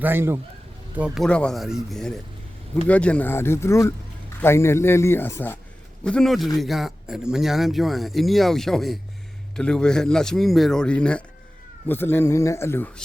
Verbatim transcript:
တိုင်းလုံးတော့ဗုဒ္ဓဘာသာကြီးပဲတဲ့သူပြောချင်တာသူတို့ပိုင်နဲ့လဲလီအစဦးဇနုတွေကမညာနဲ့ပြောရင်အိန္ဒိယကိုရောက်ရင်ဒီလိုပဲလက်ရှမီမေတော်တွေနဲ့မွတ်စလင်တွေနဲ့အလို